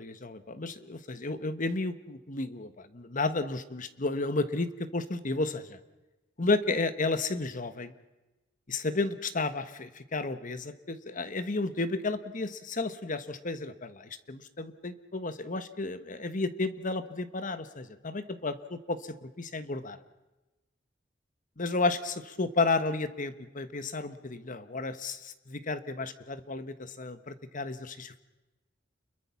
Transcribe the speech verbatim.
Ligação, epá, mas, ou seja, eu eu a mim o que comigo, opá, nada nos nos é uma crítica construtiva, ou seja, como é que e ela sendo jovem e sabendo que estava a fi ficar obesa, porque ha havia um tempo em que ela podia se se ela se olhasse aos pés e dizer: "Espera lá, isto temos temos tem que eu acho que ha havia tempo dela poder parar, ou seja, está bem que a pessoa pode ser propícia a engordar, mas eu acho que se a pessoa parar ali a tempo e pe pensar um bocadinho, não, agora se se dedicar a ter mais cuidado com a alimentação, praticar exercício